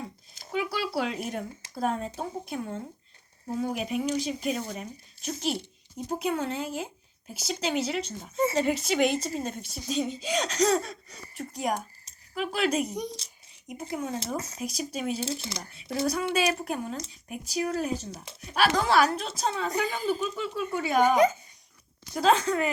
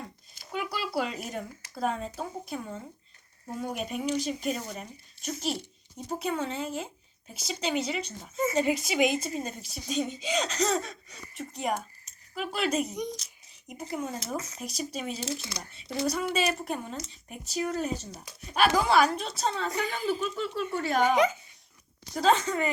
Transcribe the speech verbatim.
꿀꿀꿀 이름, 그 다음에 똥포켓몬, 몸무게 백육십 킬로그램, 죽기. 이 포켓몬에게 백십 데미지를 준다. 근데 백십 에이치피인데 백십 데미지. 죽기야. 꿀꿀대기. 이 포켓몬에도 백십 데미지를 준다. 그리고 상대의 포켓몬은 백 치유를 해준다. 아, 너무 안 좋잖아. 설명도 꿀꿀꿀꿀이야. 그 다음에